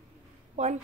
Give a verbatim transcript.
One.